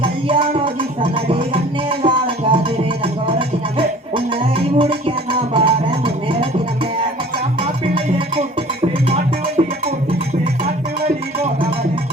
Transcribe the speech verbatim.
கல்யாணி சனடி கண்ணே காலங்காதிரே நங்கோர தினமே உன்னை முடிக்க நான் பாரு முன்னேற தினமே மாப்பிள்ளையை கூட்டு மாட்டு வண்டியை கூட்டு காட்டு வழி போகவன்